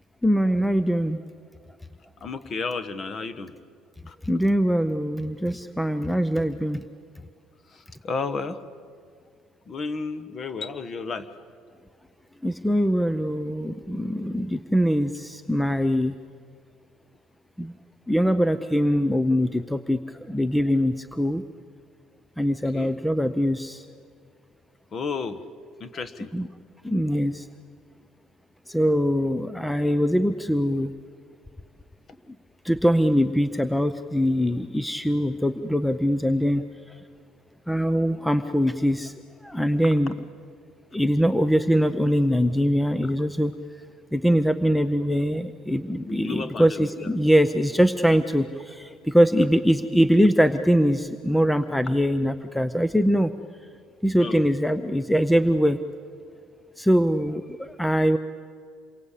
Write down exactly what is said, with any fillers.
Good morning, how you doing? I'm okay. How was your night? How you doing? I'm doing well, oh, just fine. How's life been? Oh well, going very well. How's your life? It's going well, oh. Mm, The thing is, my younger brother came home with a topic they gave him in school, and it's about Okay. drug abuse. Oh, interesting. Mm, Yes. So I was able to to tell him a bit about the issue of drug, drug abuse and then how harmful it is. And then it is not obviously not only in Nigeria, it is also the thing is happening everywhere. It, it- Global because it's pandemic. Yeah. yes, it's just trying to because he, be- he's- he believes that the thing is more rampant here in Africa. So I said no, this whole thing No. is is, is everywhere. So I